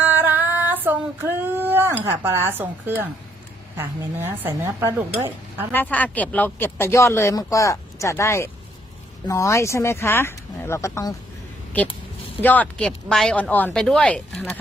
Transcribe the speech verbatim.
ปลาร้าทรงเครื่องค่ะปลาร้าทรงเครื่องค่ะมีเนื้อใส่เนื้อปลาดุกด้วยถ้าถ้าเก็บเราเก็บแต่ยอดเลยมันก็จะได้น้อยใช่ไหมคะเราก็ต้องเก็บยอดเก็บใบอ่อนๆไปด้วยนะคะ